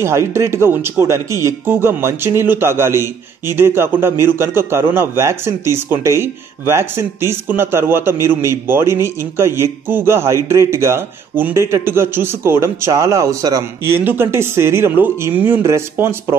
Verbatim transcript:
Hydrate గా ఉంచుకోవడానికి ఎక్కువగా మంచినీళ్లు తాగాలి. ఇదే కాకుండా మీరు కనుక కరోనా వ్యాక్సిన్ తీసుకుంటే వ్యాక్సిన్ తీసుకున్న తర్వాత మీరు మీ బాడీని ఇంకా ఎక్కువగా హైడ్రేట్ గా ఉండేటట్టుగా చూసుకోవడం చాలా అవసరం. ఎందుకంటే శరీరంలో ఇమ్యూన్ రెస్పాన్స్